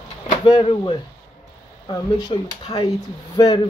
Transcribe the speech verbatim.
very well and make sure you tie it very